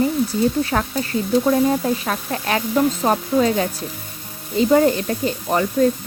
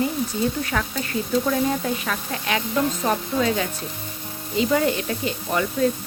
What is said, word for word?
যেহেতু শাকটা সিদ্ধ করে নেওয়া, তাই শাকটা একদম সফট হয়ে গেছে। এইবারে এটাকে অল্প একটু